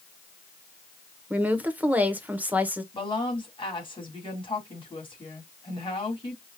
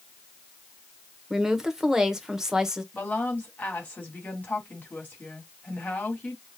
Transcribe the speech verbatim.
Remove the fillets from slices. Balaam's ass has begun talking to us here, and how he